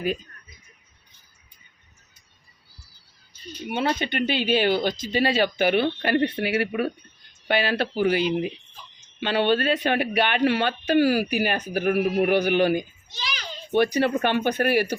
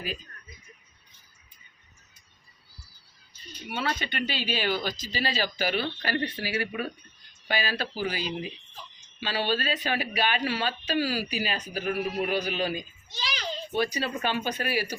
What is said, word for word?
ఇది మునగ చెట్టు ఉంటే ఇదే వచ్చిద్దనే చెప్తారు. కనిపిస్తున్నాయి కదా ఇప్పుడు పైన అంతా పురుగు అయ్యింది. మనం వదిలేసామంటే గార్డెన్ మొత్తం తినేస్తుంది రెండు మూడు రోజుల్లోని. వచ్చినప్పుడు కంపల్సరీగా ఎత్తు